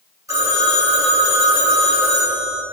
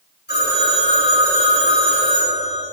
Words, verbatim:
(no speech)